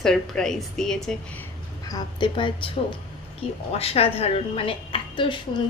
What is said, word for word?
surprise দিয়েছে, ভাবতে পারছো কি অসাধারণ, মানে এত সুন্দর